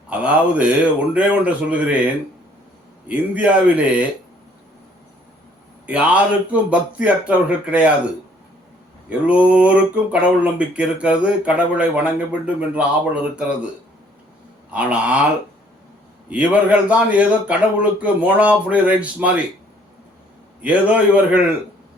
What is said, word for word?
அதாவது ஒன்றே ஒன்றை சொல்லுகிறேன், இந்தியாவிலே யாருக்கும் பக்தி அற்றவர்கள் கிடையாது. எல்லோருக்கும் கடவுள் நம்பிக்கை இருக்கிறது, கடவுளை வணங்க வேண்டும் என்ற ஆவல் இருக்கிறது. ஆனால் இவர்கள் தான் ஏதோ கடவுளுக்கு மோனோபோலி ரைட்ஸ் மாதிரி, ஏதோ இவர்கள்